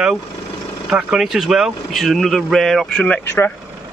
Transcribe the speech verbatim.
pack on it as well, which is another rare optional extra.